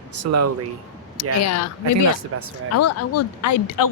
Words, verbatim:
slowly. Yeah. Yeah. I think maybe that's the best way. I will. I will. I. I